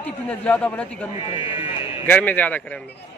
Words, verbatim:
ज्यादा बढ़ती गर्मी गर्मी ज्यादा करें